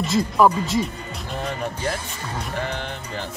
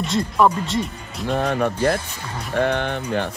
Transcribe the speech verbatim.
G, A B G. No, not yet. Um, yes.